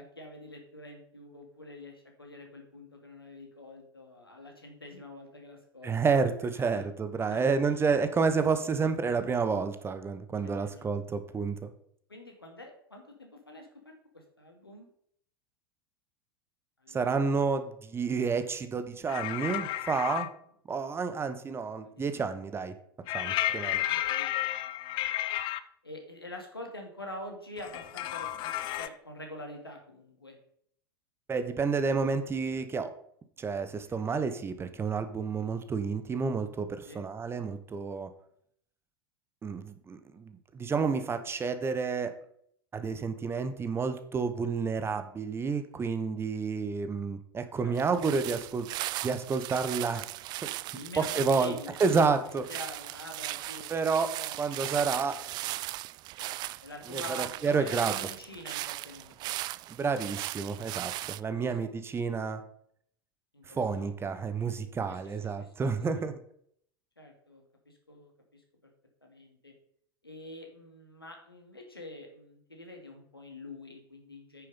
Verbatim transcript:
la chiave di lettura in più oppure riesci a cogliere quel punto che non avevi colto alla centesima volta che l'ascolti. Certo, certo, bra e non c'è è come se fosse sempre la prima volta quan quando l'ascolto appunto. Quindi quand'è quanto tempo fa l'hai scoperto quest'album? All'incirca. Saranno dieci, dodici anni fa? O an anzi no, dieci anni dai, facciamo più o meno. E e l'ascolti ancora oggi abbastanza cioè con regolarità comunque? Beh, dipende dai momenti che ho. Cioè, se sto male sì, perché è un album molto intimo, molto Sì. personale, molto mhmm, v mhmm, diciamo mi fa accedere a dei sentimenti molto vulnerabili, quindi, mhmm, ecco mi auguro di ascol di ascoltarla poche vol esatto. Chiaro, nada più Però quando sarà È la ne tua sarò fiero e è la tua grato. medicina in qualche modo. Bravissimo, esatto. La mia medicina Interiore. fonica e Sì, musicale, sì, sì, sì, esatto. sì. Certo, capisco capisco perfettamente. E, mhmm, ma invece, mhmm, ti rivedi un po' in lui, quindi in Jamie?